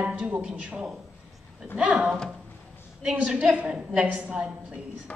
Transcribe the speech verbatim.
dual control. But now, things are different. Next slide, please.